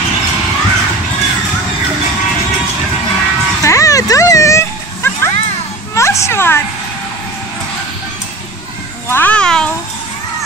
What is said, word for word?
Hey, Duli! Wow. Wow!